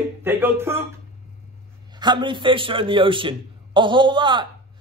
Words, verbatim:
They go poop. How many fish are in the ocean? A whole lot.